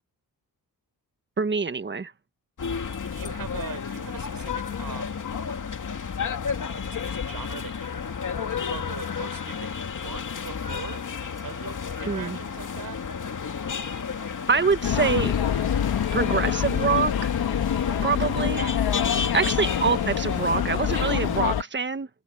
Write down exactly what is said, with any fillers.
For me, anyway. Do you have a, a specific um, specific genre that you most you want before? Mm. I would say progressive rock, probably. Actually, all types of rock. I wasn't really a rock fan